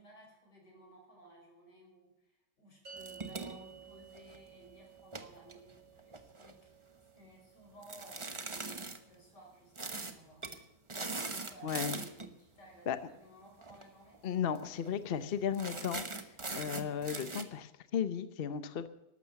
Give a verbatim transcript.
du mal à trouver des moments pendant la journée où, où je peux vraiment me poser et lire pendant la nuit. C'est souvent euh, le soir plus tard. Ouais. Bah, non, c'est vrai que là, ces derniers temps, euh, le temps passe très vite et entre